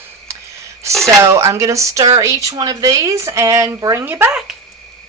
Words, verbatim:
So I'm going to stir each one of these and bring you back.